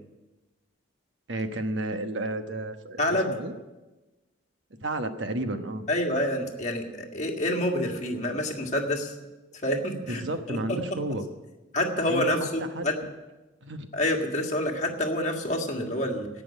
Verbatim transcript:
آه، كان ال- آه، ده كان اسمه ثعلب. ايه؟ ثعلب تقريبا، اه. ايوه ايوه، أنت- يعني ايه ايه المبهر فيه؟ ما- ماسك مسدس، فاهم؟ بالظبط، ما عندوش قوة. حتى هو هي حتى نفسه حتى حتى. ايوه كنت لسه اقول لك، حتى هو نفسه اصلا اللي هو